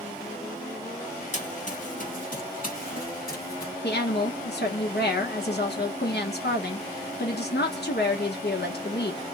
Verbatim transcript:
The animal is certainly rare, as is also a Queen Anne's farthing, but it is not such a rarity as we are led to believe.